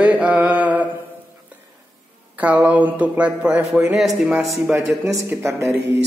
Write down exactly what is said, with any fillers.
Uh, kalau untuk Lite Pro Evo ini estimasi budgetnya sekitar dari